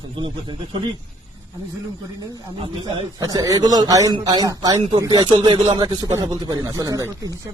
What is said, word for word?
আচ্ছা, এগুলো আইন আইন আইন প্রক্রিয়া চলবে, এগুলো আমরা কিছু কথা বলতে পারি না। চলেন ভাই।